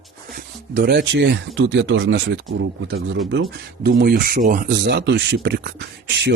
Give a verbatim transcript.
До речі, тут я теж на швидку руку так зробив. Думаю, що ззаду ще, при... ще